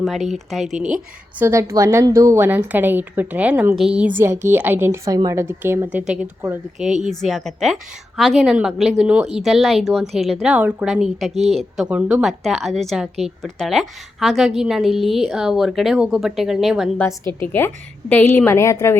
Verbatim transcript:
ಮಾಡಿ ಇಡ್ತಾ ಇದ್ದೀನಿ. ಸೊ ದಟ್ ಒಂದೊಂದು ಒಂದೊಂದು ಕಡೆ ಇಟ್ಬಿಟ್ರೆ ನಮಗೆ ಈಸಿಯಾಗಿ ಐಡೆಂಟಿಫೈ ಮಾಡೋದಕ್ಕೆ ಮತ್ತು ತೆಗೆದುಕೊಳ್ಳೋದಕ್ಕೆ ಈಸಿ ಆಗುತ್ತೆ. ಹಾಗೆ ನನ್ನ ಮಗಳಿಗೂ ಇದೆಲ್ಲ ಇದು ಅಂತ ಹೇಳಿದ್ರೆ ಅವಳು ಕೂಡ ನೀಟಾಗಿ ತೊಗೊಂಡು ಮತ್ತೆ ಅದ್ರ ಜಾಗಕ್ಕೆ ಇಟ್ಬಿಡ್ತಾಳೆ. ಹಾಗಾಗಿ ನಾನಿಲ್ಲಿ ಹೊರಗಡೆ ಹೋಗೋ ಬಟ್ಟೆಗಳನ್ನೇ ಒಂದು ಬಾಸ್ಕೆಟ್ಟಿಗೆ ಡೈಲಿ ಮನೆ ಹತ್ರ